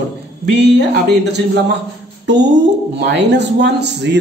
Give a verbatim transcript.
b அப்படியே interchange பண்ணலாமா two minus one zero